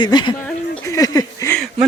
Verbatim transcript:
Mana?